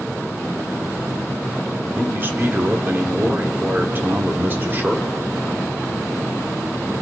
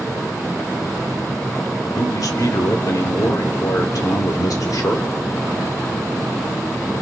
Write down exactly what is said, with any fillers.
Don't you speed her up anymore? Inquired Tom of Mister Sharp.